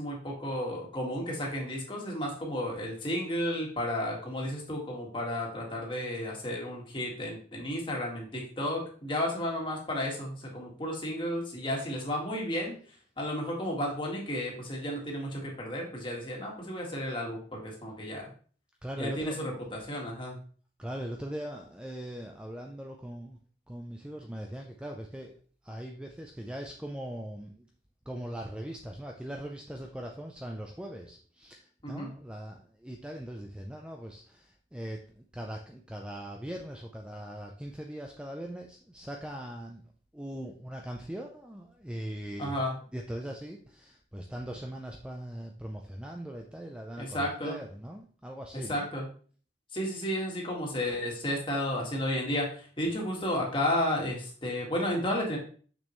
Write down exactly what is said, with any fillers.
muy poco común que saquen discos, es más como el single para, como dices tú, como para tratar de hacer un hit en, en Instagram, en TikTok, ya se van más para eso, o sea, como puros singles y ya si les va muy bien, a lo mejor como Bad Bunny, que pues él ya no tiene mucho que perder, pues ya decía, no, pues sí voy a hacer el álbum, porque es como que ya, Claro, el ya tiene su otro, reputación, ajá. claro, el otro día eh, hablándolo con, con mis hijos me decían que claro, que es que hay veces que ya es como, como las revistas, ¿no? Aquí las revistas del corazón salen los jueves, ¿no? Ujú. La, y tal, entonces dicen, no, no, pues eh, cada, cada viernes o cada quince días, cada viernes, sacan u- una canción y, Ajá, y entonces así, pues están dos semanas pa- promocionándola y tal, y la dan a exacto. conocer, ¿no? Algo así, ¿no? Exacto. Sí, sí, sí, es así como se, se ha estado haciendo hoy en día. De hecho, justo acá, este, bueno, en toda Latinoamérica.